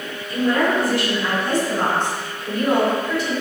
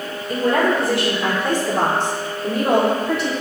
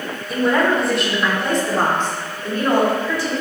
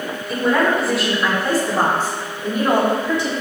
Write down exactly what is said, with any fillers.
In whatever position I place the box, the needle particularly